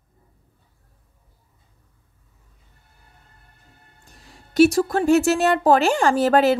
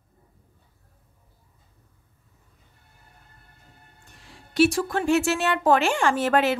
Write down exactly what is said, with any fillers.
কিছুক্ষণ ভেজে নেওয়ার পরে আমি এবার এর